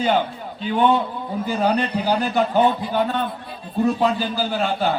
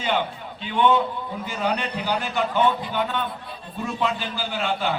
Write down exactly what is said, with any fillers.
कि वो उनके रहने ठिकाने का खौफ ठिकाना गुरुपाठ जंगल में रहता है।